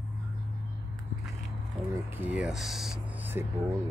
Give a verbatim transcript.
Olha aqui as cebolas.